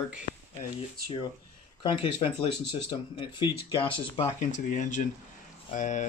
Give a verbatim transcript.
Uh, it's your crankcase ventilation system. It feeds gases back into the engine. Uh,